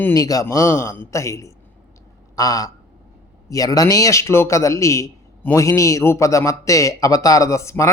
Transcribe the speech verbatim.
ನಿಗಮ ಅಂತ ಹೇಳಿ. ಆ ಎರಡನೆಯ ಶ್ಲೋಕದಲ್ಲಿ ಮೋಹಿನಿ ರೂಪದ ಮತ್ತೆ ಅವತಾರದ ಸ್ಮರಣೆ